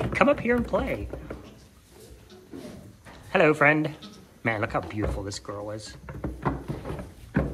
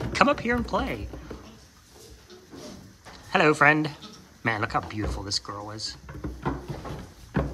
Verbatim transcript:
Come up here and play. Hello, friend. Man, look how beautiful this girl is.